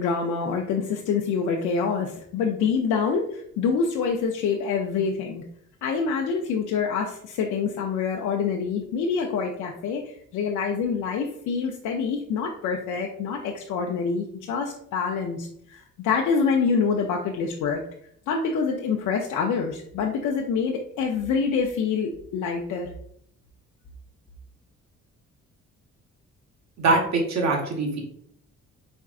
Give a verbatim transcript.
drama or consistency over chaos. But deep down, those choices shape everything. I imagine future us sitting somewhere ordinary, maybe a quiet cafe, realizing life feels steady, not perfect, not extraordinary, just balanced. That is when you know the bucket list worked. Not because it impressed others, but because it made every day feel lighter. That picture actually